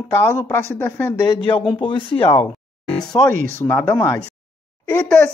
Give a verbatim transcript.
caso para se defender de algum policial. É só isso, nada mais. E terceiro,